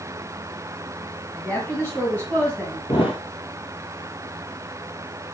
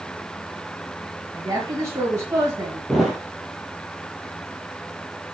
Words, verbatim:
After the store was closed then.